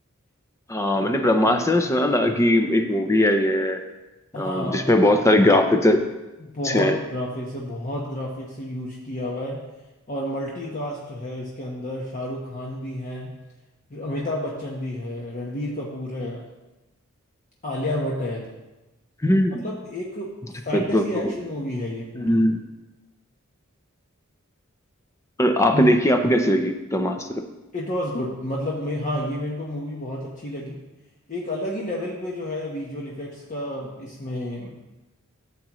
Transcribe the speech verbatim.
हाँ, मैंने ब्रह्मास्त्र में सुना था कि एक मूवी आई है अ, हाँ, जिसमें बहुत सारे ग्राफिक्स अच्छे बहुत हैं। ग्राफिक्स है, बहुत ग्राफिक्स यूज किया हुआ है। और मल्टी कास्ट है इसके अंदर, शाहरुख खान भी हैं, अमिताभ बच्चन भी है, रणबीर कपूर है, आलिया भट्ट है। हम्म, मतलब एक फिर तो, फैंटेसी एक्शन मूवी है ये पूरी। हम्म, और आपने देखी, आपको कैसी लगी ब्रह्मास्त्र? इट वाज गुड, मतलब मैं, हाँ, ये मेरे को मूवी बहुत अच्छी लगी। एक अलग ही लेवल पे जो है विजुअल इफेक्ट्स का इसमें